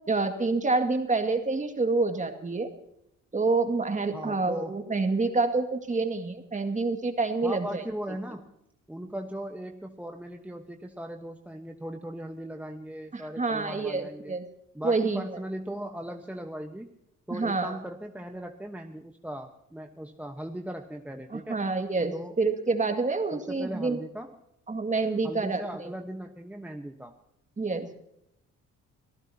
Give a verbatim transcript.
अ, तीन चार दिन पहले से ही शुरू हो जाती है। तो महल हाँ हाँ, तो वो मेहंदी का तो कुछ ये नहीं है, मेहंदी उसी टाइम ही हाँ लग बाकी वो है ना, जाएगी। उनका जो एक फॉर्मेलिटी होती है कि सारे दोस्त आएंगे, थोड़ी थोड़ी हल्दी लगाएंगे, सारे हाँ, परिवार वाले यस आएंगे, यस, बाकी वही वही। पर्सनली तो अलग से लगवाएगी। तो एक काम हाँ करते हैं, पहले रखते हैं मेहंदी उसका, मैं उसका हल्दी का रखते हैं पहले, ठीक है। हाँ, यस, तो फिर उसके बाद में सबसे उसी पहले दिन हल्दी का, मेहंदी का हल्दी से रख अगला लेंगे। दिन रखेंगे मेहंदी का। यस।